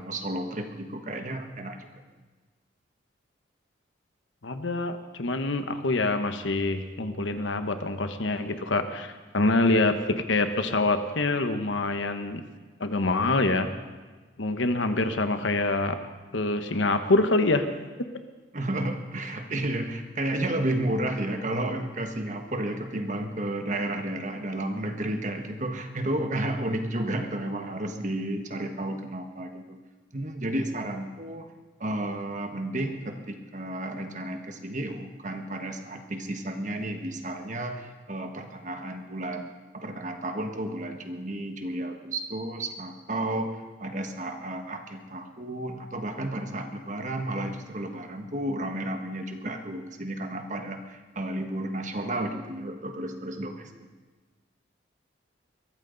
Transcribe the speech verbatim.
solo trip gitu kayaknya enak juga. Ada, cuman aku ya masih ngumpulin lah buat ongkosnya gitu Kak. Karena lihat tiket pesawatnya lumayan agak mahal ya. Mungkin hampir sama kayak ke Singapura kali ya. Iya, kayaknya lebih murah ya kalau ke Singapura ya ketimbang ke daerah-daerah dalam negeri kayak gitu. Itu unik juga tuh memang harus dicari tahu kenapa gitu. Hmm, jadi saranku eh, mending ketika rencana ke sini bukan pada saat peak seasonnya nih, misalnya eh, pertengahan bulan pertengahan tahun tuh bulan Juni, Juli, Agustus, atau pada saat akhir tahun, atau bahkan pada saat Lebaran, malah justru Lebaran tuh rame-ramenya juga tuh kesini karena pada eh, libur nasional gitu ya untuk turis-turis domestik.